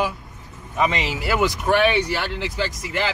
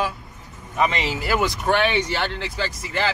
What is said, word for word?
I mean, it was crazy. I didn't expect to see that.